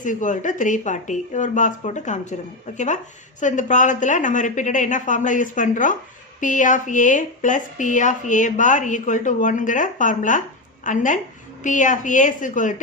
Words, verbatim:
Equal to three forty ஒரு box போட்டு காமிச்சிருங்க. ஓகேவா? ஸோ இந்த ப்ராப்ளத்தில் நம்ம ரிப்பீட்டடாக என்ன ஃபார்முலா யூஸ் பண்ணுறோம்? P of A plus P of A bar equal to ஒன்கிற formula, and then P of A is equal to